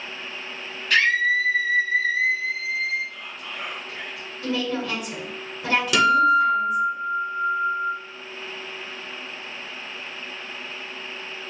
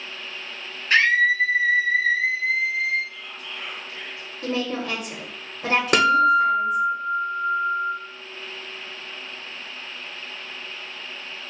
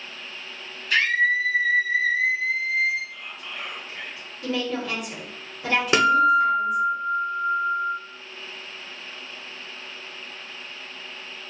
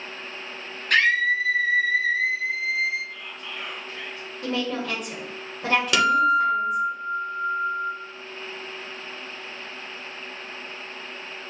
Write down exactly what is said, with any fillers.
He made no answer, but after a minute's silence,